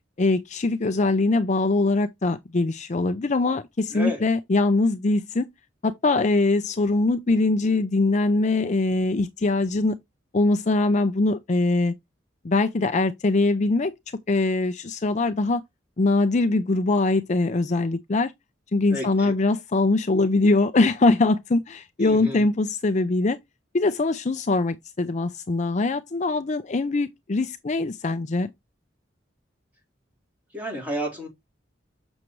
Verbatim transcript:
Eee, kişilik özelliğine bağlı olarak da gelişiyor olabilir ama Evet. kesinlikle yalnız değilsin. Hatta, eee, sorumluluk bilinci, dinlenme, eee, ihtiyacın olmasına rağmen bunu, eee, belki de erteleyebilmek çok, eee, şu sıralar daha nadir bir gruba ait, eee, özellikler. Çünkü insanlar Peki. biraz salmış olabiliyor hayatın Hı yoğun hı. temposu sebebiyle. Bir de sana şunu sormak istedim aslında. Hayatında aldığın en büyük risk neydi sence? Yani hayatın